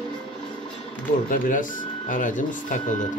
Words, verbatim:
Burada biraz aracımız takıldı.